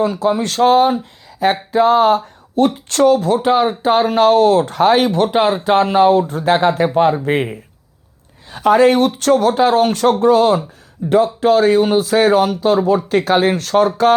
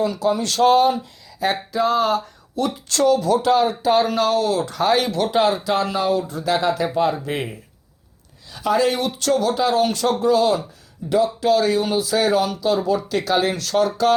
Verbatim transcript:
Commission একটা উচ্চ voter টার্নআউট, high voter টার্নআউট দেখাতে পারবে। আর এই উচ্চ ভোটার অংশগ্রহণ ডক্টর ইউনূসের অন্তর্বর্তীকালীন সরকার